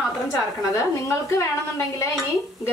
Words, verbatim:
മാത്രം ചേർക്കണത്. നിങ്ങൾക്ക് വേണമെന്നുണ്ടെങ്കിൽ ഇനി